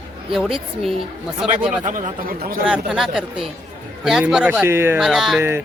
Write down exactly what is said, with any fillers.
एवढीच मी मसोबा देवाची प्रार्थना करते. त्याचबरोबर मला